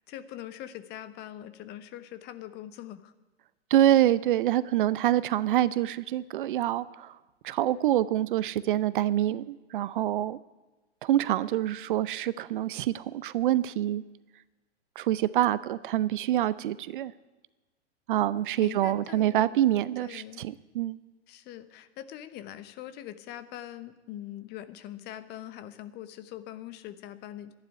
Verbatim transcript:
这不能说是加班了，只能说是他们的工作。对对，他可能他的常态就是这个要超过工作时间的待命，然后通常就是说是可能系统出问题，出一些 bug，他们必须要解决。啊，是一诶，那种他没法对于避免的事对，情，嗯。是。那对于你来说，这个加班，嗯，远程加班，还有像过去坐办公室加班那